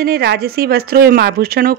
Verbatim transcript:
ने राजसी वस्त्रों एवं आभूषणों